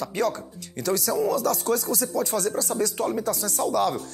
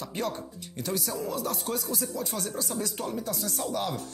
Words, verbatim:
tapioca. Então isso é uma das coisas que você pode fazer para saber se a tua alimentação é saudável.